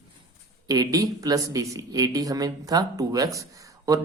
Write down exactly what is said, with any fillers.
A D plus D C, A D हमें था to x और